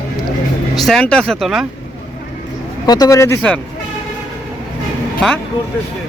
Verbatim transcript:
Saint আছে তো না? কত করে দিছেন? হ্যাঁ